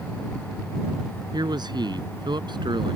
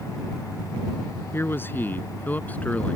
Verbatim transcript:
Here was he, Philip Sterling,